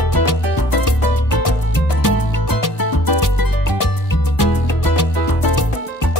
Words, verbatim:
(no speech)